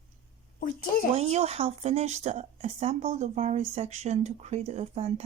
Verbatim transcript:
We did it! When you have finished, assemble the various sections to create a fantastic